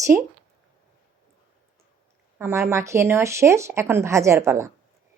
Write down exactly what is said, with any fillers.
নিচ্ছি। আমার মাখিয়ে নেওয়া শেষ, এখন ভাজার পালা।